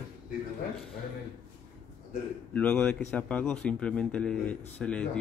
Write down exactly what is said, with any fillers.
Luego de que se apagó, simplemente le, se le dio